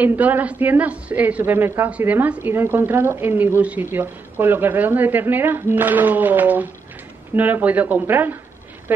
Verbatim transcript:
En todas las tiendas, eh, supermercados y demás, y no he encontrado en ningún sitio. Con lo que el redondo de ternera no lo, no lo he podido comprar.